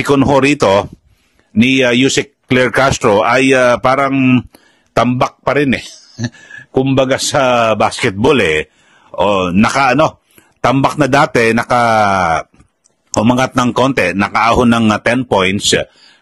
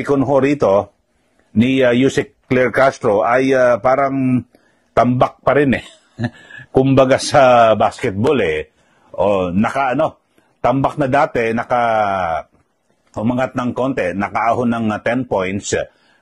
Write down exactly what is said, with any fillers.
Kunho rito ni uh, Yusek Claire Castro ay uh, parang tambak pa rin eh. Kumbaga sa basketball eh. O, naka ano, tambak na dati, naka umangat ng konti, nakaahon ng uh, ten points.